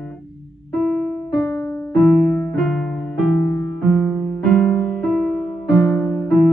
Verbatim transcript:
(no speech)